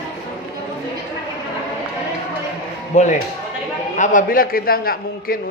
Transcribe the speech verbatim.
Boleh. Apabila kita nggak mungkin